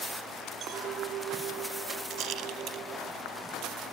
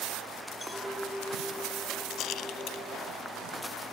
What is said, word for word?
(no speech)